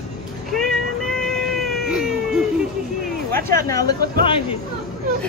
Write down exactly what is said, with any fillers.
Kenny! Watch out now, look what's behind you.